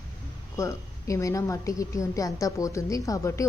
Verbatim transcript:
ఏమైనా మట్టి గిట్టి ఉంటే అంతా పోతుంది. కాబట్టి